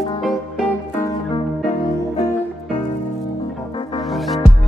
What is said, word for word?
(no speech)